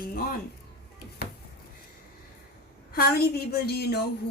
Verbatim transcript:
on. How many people do you know who